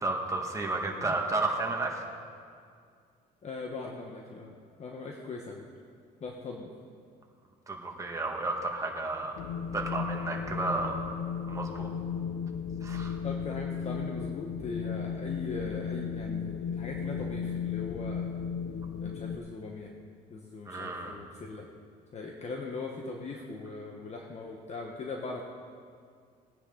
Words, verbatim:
طب طب سيبك انت بتعرف تعمل اكل؟ أه بعرف أعمل أكل أه بعرف أعمل أكل كويس على فكرة. بعرف أطبخ. تطبخ ايه او ايه اكتر حاجة تطلع منك كده مظبوط؟ أكتر حاجة بتطلع مني مظبوط هي أي أي يعني الحاجات اللي هي طبيخ اللي هو مش عارف رز وبامية، رز ومش عارف مم. وبسلة. الكلام اللي هو فيه طبيخ و- ولحمة وبتاع وكده بعرف.